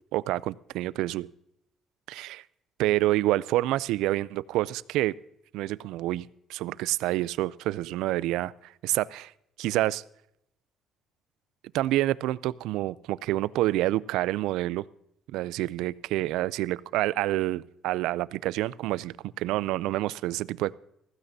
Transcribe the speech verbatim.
o cada contenido que se sube. Pero de igual forma sigue habiendo cosas que uno dice como, uy, eso porque está ahí, eso, pues eso no debería estar. Quizás también de pronto como, como que uno podría educar el modelo, a decirle que, a decirle al, al, al- a la aplicación, como decirle como que no, no, no me mostres ese tipo de